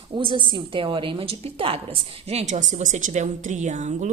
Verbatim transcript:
Usa-se o teorema de Pitágoras. Gente, ó, se você tiver um triângulo